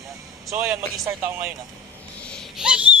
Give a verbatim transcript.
So ayan, mag-i-start ako ngayon ah.